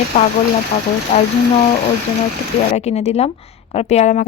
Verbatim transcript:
পাগল না পাগল, তার জন্য ওর জন্য একটু পেয়ারা কিনে দিলাম, কারণ পেয়ারা